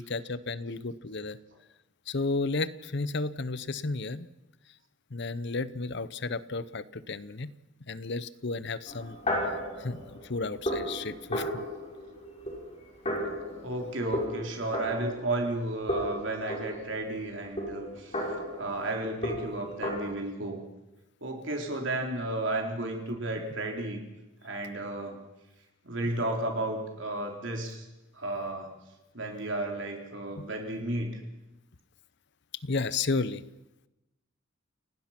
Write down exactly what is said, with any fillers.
catch up and we'll go together. So let's finish our conversation here. Then let meet outside after five to ten minutes, and let's go and have some food outside, street food. Okay, okay, sure. I will call you uh, when I get ready and uh, uh, I will pick you up, then we will go. Okay, so then uh, I'm going to get ready and uh, we'll talk about uh, this uh, when we are like uh, when we meet. Yeah, surely.